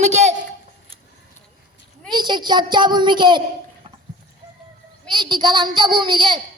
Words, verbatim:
भूमिकेत मी शिक्षकच्या भूमिकेत मी टीकारांच्या भूमिकेत